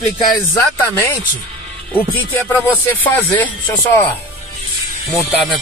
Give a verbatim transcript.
explicar exatamente o que, que é para você fazer. Deixa eu só montar minha